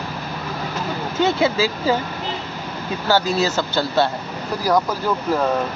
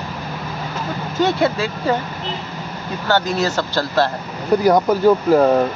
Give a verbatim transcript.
ठीक है, देखते हैं कितना दिन ये सब चलता है। फिर यहाँ पर जो